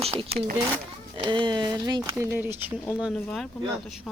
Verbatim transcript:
Bu şekilde e, renkliler için olanı var. Bunlar da şu an